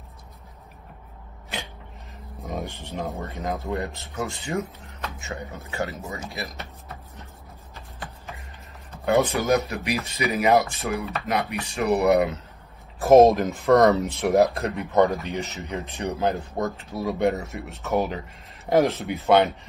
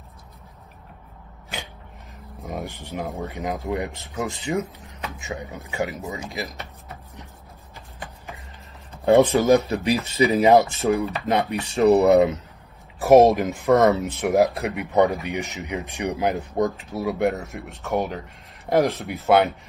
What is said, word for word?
Well, this is not working out the way it was supposed to. Try it on the cutting board again. I also left the beef sitting out so it would not be so um, cold and firm, so that could be part of the issue here too. It might have worked a little better if it was colder. And this will be fine.